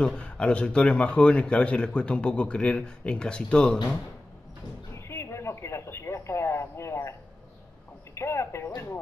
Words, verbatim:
a los sectores más jóvenes que a veces les cuesta un poco creer en casi todo, ¿no? Sí, sí, vemos que la sociedad está media complicada, pero bueno...